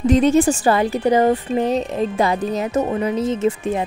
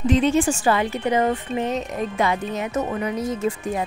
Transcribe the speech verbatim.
दीदी के ससुराल की तरफ में एक दादी हैं, तो उन्होंने ये गिफ्ट दिया